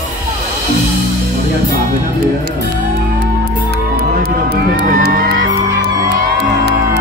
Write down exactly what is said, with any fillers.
เรียนฝากไปนั่งเรือขอให้พี่น้องทุกคนเลยนะครับ